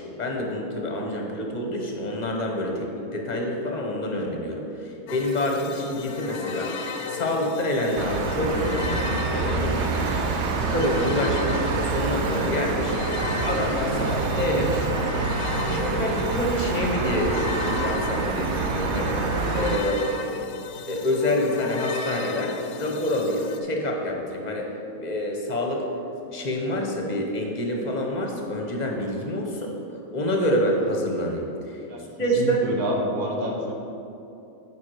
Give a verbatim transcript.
Ben de bunu tabii amcam pilot olduğu için onlardan böyle teknik detayları falan ondan öğreniyorum. Benim bir arkadaşım girdi mesela. Sağlıktan elendi. Çok güzel. Bu kadar uğraşmak sonuna kadar gelmiş. Adamlar sağlıkta elemiş. Şimdi ben bu şeye bir de e, özel bir tane hastaneden rapor alayım. Check-up yaptırayım. Hani e, sağlık şeyim varsa, bir engelim falan varsa önceden bilgim olsun. Ona göre ben hazırlanayım. Süreçte böyle abi bu arada